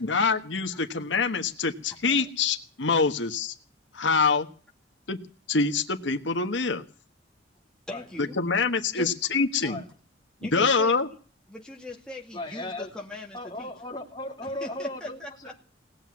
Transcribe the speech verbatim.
God used the commandments to teach Moses how to teach the people to live. Thank you. The commandments is teaching. Right. Duh. But you just said he right. used uh, the commandments uh, to teach. Hold on, hold on, hold on, hold on.